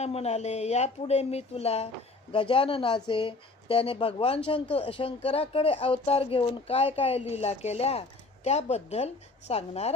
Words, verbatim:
म्हणाले, यापुढे मी तुला गजाननाचे त्याने भगवान शंकर शंकराकडे अवतार घेऊन काय काय लीला केल्या त्याबद्दल सांगणार